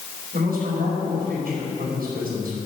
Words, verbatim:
The most remarkable feature of this business